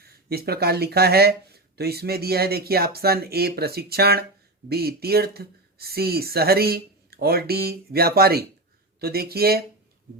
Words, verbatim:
इस प्रकार लिखा है। तो इसमें दिया है देखिए ऑप्शन ए प्रशिक्षण, बी तीर्थ, सी शहरी और डी व्यापारिक। तो देखिए